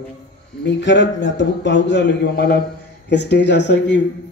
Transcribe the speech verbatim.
मी खरंच मी आता खूप भावुक झालो किंवा मला हे स्टेज असं की